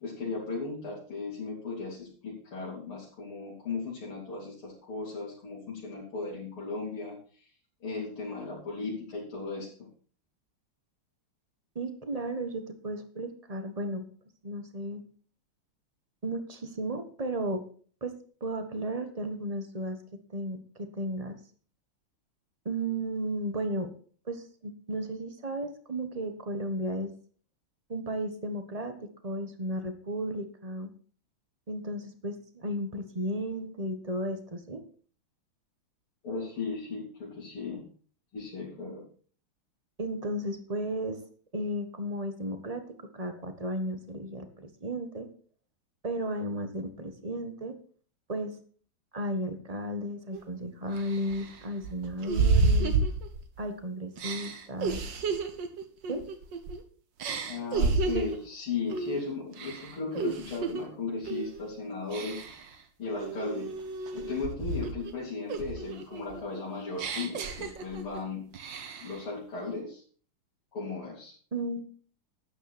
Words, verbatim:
Pues quería preguntarte si me podrías explicar más cómo, cómo funcionan todas estas cosas, cómo funciona el poder en Colombia, el tema de la política y todo esto. Sí, claro, yo te puedo explicar, bueno, pues no sé muchísimo, pero pues puedo aclararte algunas dudas que, ten- que tengas. Mm, bueno, pues no sé si sabes como que Colombia es un país democrático, es una república, entonces pues hay un presidente y todo esto, ¿sí? Ah, sí, sí, creo que sí, sí sé, claro. Entonces pues eh, como es democrático, cada cuatro años se elige al presidente, pero además del presidente, pues hay alcaldes, hay concejales, hay senadores, hay congresistas, ¿sí? Ah, ok, sí, sí, eso, eso creo que lo he escuchado, ¿no? Congresistas, senadores y el alcalde. Yo tengo entendido que el presidente es el, como la cabeza mayor, sí, después van los alcaldes, ¿cómo es? Mm,